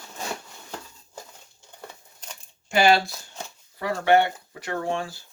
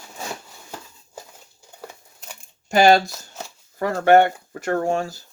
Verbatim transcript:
pads, front or back, whichever ones.